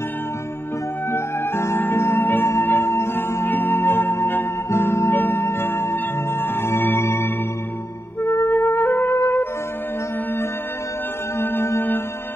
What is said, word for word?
(no speech)